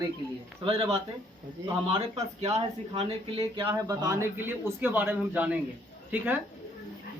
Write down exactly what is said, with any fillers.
के लिए, समझ रहे बातें। तो हमारे पास क्या है सिखाने के लिए, क्या है बताने के लिए, उसके बारे में हम जानेंगे, ठीक है।